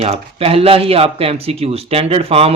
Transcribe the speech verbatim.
आप पहला ही आपका एमसीक्यू स्टैंडर्ड फॉर्म